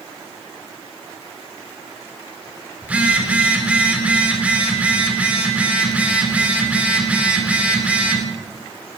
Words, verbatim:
(no speech)